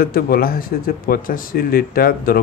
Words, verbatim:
বলা হয়েছে যে পঁচাশি লিটার দ্রব্য